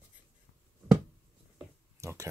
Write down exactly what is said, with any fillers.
Okay.